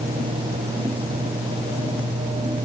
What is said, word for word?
(no speech)